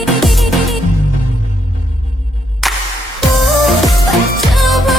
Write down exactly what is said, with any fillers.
(no speech)